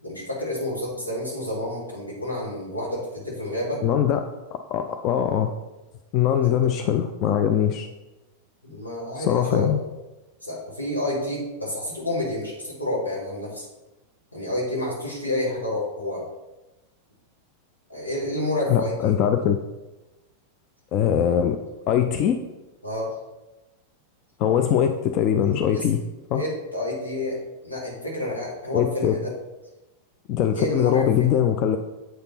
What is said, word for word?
مش فاكر اسمه بالظبط، بس كان اسمه زمان، كان بيكون عن واحدة بتتقتل في الغابة. نان ده اه اه آه. نان ده مش حلو، ما عجبنيش ما أيوه صراحة يعني. سواء. سواء في أي تي، بس حسيته كوميدي مش حسيته رعب يعني عن نفسي. يعني أي تي ما حسيتوش فيه أي حاجة رعب. هو إيه إيه المرعب في أي لا انت تي؟ عارف اي تي، أه. هو اسمه ات تقريبا مش اي اس تي صح؟ إت أي تي. لا الفكرة هو ات، الفيلم ده. ده إيه الفيلم ده رعب المرعب جدا فيه؟ وكان